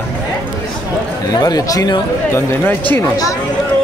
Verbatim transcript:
En el barrio chino donde no hay chinos.